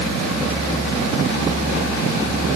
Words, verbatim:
(no speech)